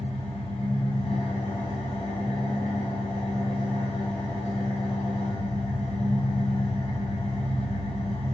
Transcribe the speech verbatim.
(no speech)